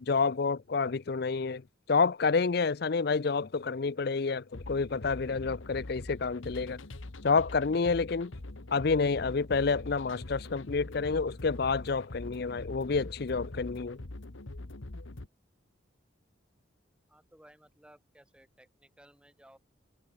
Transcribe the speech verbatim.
Job वॉब का अभी तो नहीं है। जॉब करेंगे, ऐसा नहीं भाई, जॉब तो करनी पड़ेगी यार, तुमको भी पता, बिना जॉब करे कैसे काम चलेगा। जॉब करनी है लेकिन अभी नहीं, अभी पहले अपना मास्टर्स कंप्लीट करेंगे, उसके बाद जॉब करनी है भाई, वो भी अच्छी जॉब करनी है। हाँ तो भाई मतलब कैसे टेक्निकल में जॉब